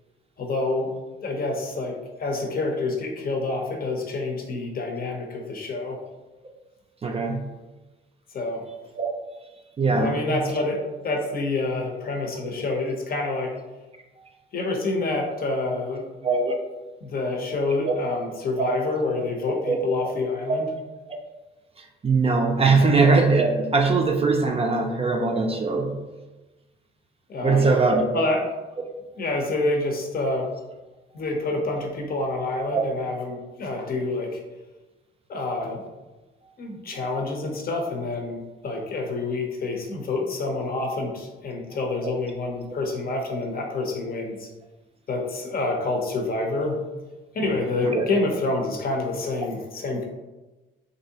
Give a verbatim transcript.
Although, I guess, like, as the characters get killed off, it does change the dynamic of the show. Okay. So, yeah. I mean, that's what it, that's the uh, premise of the show. It's kind of like, you ever seen that uh, the show um, Survivor, where they vote people off the island? No, I've never. Actually, it was the first time I heard about that show. What it's Uh, about? well, that, yeah, so they just uh, they put a bunch of people on an island and have them uh, do like uh, challenges and stuff, and then like every week they s- vote someone off and, until there's only one person left, and then that person wins. That's uh, called Survivor. Anyway, the Okay. Game of Thrones is kind of the same same